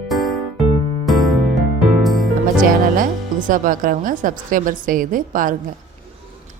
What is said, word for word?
நம்ம சேனலை புதுசாக பார்க்குறவங்க சப்ஸ்கிரைபர் செய்து பாருங்கள்.